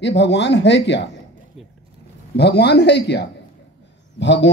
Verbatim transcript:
ये भगवान है क्या? भगवान है क्या? भगवान